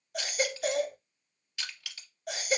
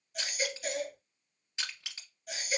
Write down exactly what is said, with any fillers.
(no speech)